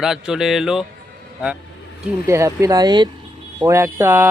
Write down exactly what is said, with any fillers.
রাত চলে এলো, তিনটে হ্যাপি নাইট ও একটা